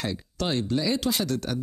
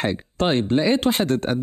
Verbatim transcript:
حاجة. طيب لقيت واحد اتقدم